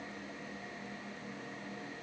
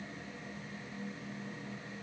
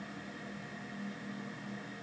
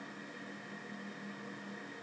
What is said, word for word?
(no speech)